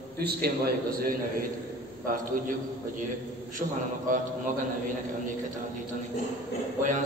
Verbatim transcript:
Büszkén vagyok az ő nevét, bár tudjuk, hogy ő soha nem akart maga nevének emléket állítani. Olyan